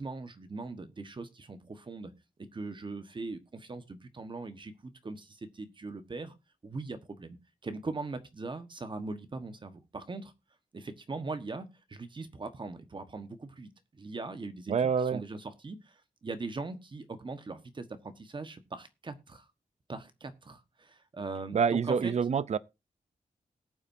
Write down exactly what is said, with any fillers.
je lui demande des choses qui sont profondes et que je fais confiance de but en blanc et que j'écoute comme si c'était Dieu le Père, oui, il y a problème. Qu'elle me commande ma pizza, ça ramollit pas mon cerveau. Par contre, effectivement, moi, l'I A, je l'utilise pour apprendre et pour apprendre beaucoup plus vite. L'I A, il y a eu des études Ouais, ouais, qui sont ouais. déjà sorties. Il y a des gens qui augmentent leur vitesse d'apprentissage par quatre. Par quatre. Euh, Bah, donc, ils, en au- ils fait, augmentent là.